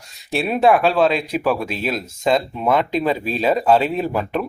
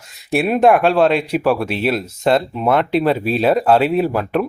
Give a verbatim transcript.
இந்த அகழ்வாராய்ச்சி பகுதியில் சர் மார்ட்டிமர் வீலர் அறிவியல் மற்றும்